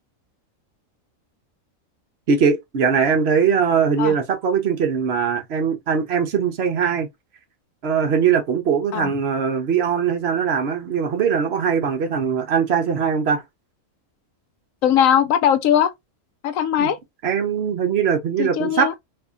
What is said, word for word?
Chị chị dạo này em thấy ờ, hình như là À, sắp có cái chương trình mà em anh em xinh say hi. Ờ, hình như là cũng của cái à, thằng uh, Vion hay sao nó làm á, nhưng mà không biết là nó có hay bằng cái thằng anh trai say hi không ta. tuần nào bắt đầu chưa? Ở tháng mấy? Em hình như là hình như Chị là chưa cũng sắp. nghe.